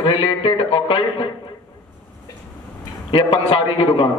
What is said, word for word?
Related occult या पंसारी की दुकान।